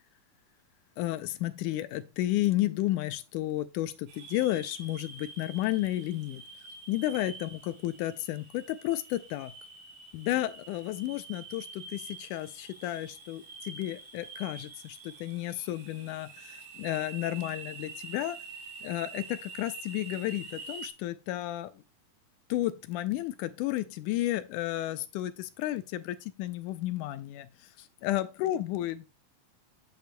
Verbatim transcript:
Э, смотри, э, ты не думай, что то, что ты делаешь, может быть нормально или нет. Не давай этому какую-то оценку. Это просто так. Да, э, возможно, то, что ты сейчас считаешь, что тебе, э, кажется, что это не особенно, э, нормально для тебя, э, это как раз тебе и говорит о том, что это тот момент, который тебе, э, стоит исправить и обратить на него внимание. Э, пробуй.